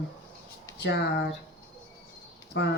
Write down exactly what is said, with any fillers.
ચાર પાંચ